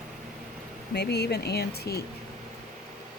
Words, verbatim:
Maybe even antique.